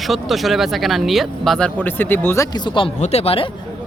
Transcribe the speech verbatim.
সত্য সরে বেচা কেনার নিয়ত, বাজার পরিস্থিতি বুঝে কিছু কম হতে পারে।